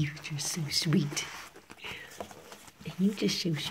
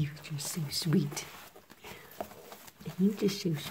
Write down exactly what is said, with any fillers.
You're just so sweet. And you're just so sweet.